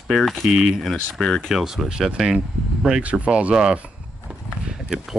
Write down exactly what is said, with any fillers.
spare key and a spare kill switch. That thing breaks or falls off, it pulls